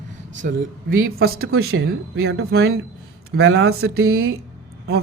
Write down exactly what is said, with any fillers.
So we first question we have to find velocity of